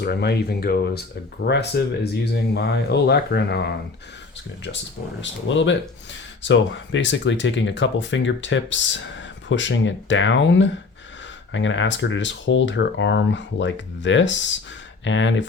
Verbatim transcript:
I might even go as aggressive as using my Olecranon. I'm just going to adjust this border just a little bit. So basically taking a couple fingertips, pushing it down. I'm going to ask her to just hold her arm like this. And if